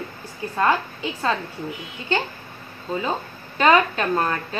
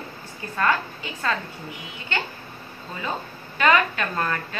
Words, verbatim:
इसके साथ एक साथ लिखेंगे, ठीक है। बोलो ट टमाटर